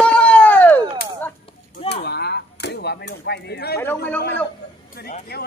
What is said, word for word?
ถือว่าถือว่าไม่ลงไฟดีไม่ลงไม่ลงไม่ลง